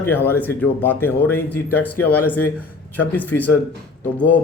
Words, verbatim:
के हवाले से जो बातें हो रही थी टैक्स के हवाले से छब्बीस फ़ीसद, तो वो